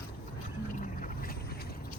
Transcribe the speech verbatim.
(no speech)